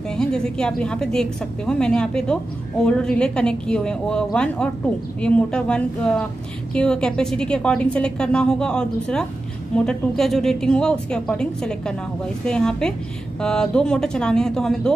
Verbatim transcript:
हैं। जैसे कि आप यहाँ पे देख सकते हो, मैंने यहाँ पे दो ओवरलोड रिले कनेक्ट किए हुए हैं, वन और टू। ये मोटर वन की कैपेसिटी के अकॉर्डिंग सेलेक्ट करना होगा और दूसरा मोटर टू का जो रेटिंग होगा उसके अकॉर्डिंग सेलेक्ट करना होगा। इसलिए यहाँ पे दो मोटर चलाने हैं तो हमें दो